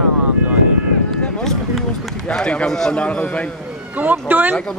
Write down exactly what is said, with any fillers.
Ik denk, hij moet gewoon daar overheen. Kom op, doen!